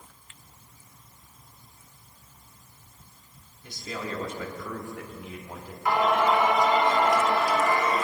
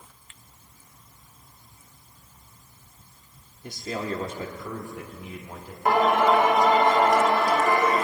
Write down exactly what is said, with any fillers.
His failure was but proof that he needed more dictation.